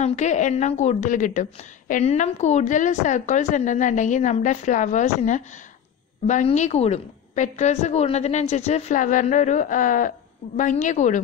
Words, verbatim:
നമുക്ക് എണ്ണം കൂടുതൽ കിട്ടും. എണ്ണം കൂടുതൽ സർക്കിൾസ് ഉണ്ടെന്നുണ്ടെങ്കിൽ നമ്മുടെ ഫ്ലവേഴ്സിന് ഭംഗി കൂടും. പെറ്റൽസ് കൂടുന്നതിനനുസരിച്ച് ഫ്ലവറിൻ്റെ ഒരു ഭംഗി കൂടും.